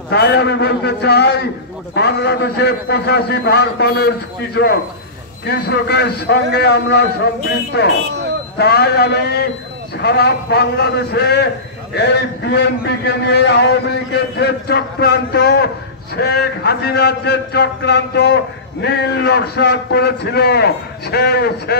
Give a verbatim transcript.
তাই আমি বলতে চাই, বাংলাদেশের পঁচাশি ভাগ মানুষ কৃষক, কৃষকের সঙ্গে আমরা সম্পৃক্ত। তাই আমি সারা বাংলাদেশে এই বিএনপিকে নিয়ে আওয়ামী লীগের যে চক্রান্ত, শেখ হাসিনার যে চক্রান্ত নীল নকশা করেছিল, সেই